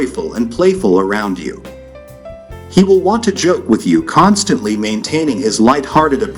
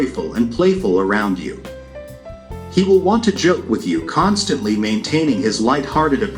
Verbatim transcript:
joyful and playful around you. He will want to joke with you, constantly maintaining his light-hearted approach.